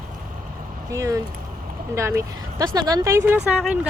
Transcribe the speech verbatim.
Yun. Ang dami. Tapos nag-antay sila sa akin,